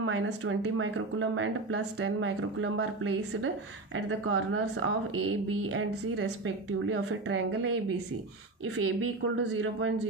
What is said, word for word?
minus twenty microcoulomb and plus ten microcoulomb are placed at the corners of A, B and C respectively of a triangle A B C. If A B equal to zero point zero